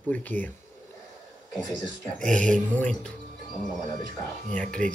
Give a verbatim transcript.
Por quê? Quem fez isso tinha... Errei muito. Vamos dar uma olhada de carro. Em acreditar.